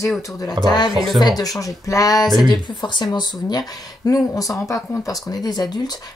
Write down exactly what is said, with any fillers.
autour de la ah table, bah, et le fait de changer de place, bah, et oui. de plus forcément se souvenir. Nous, on s'en rend pas compte parce qu'on est des adultes,